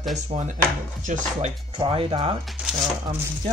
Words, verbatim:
this one and just like try it out. So um, yeah.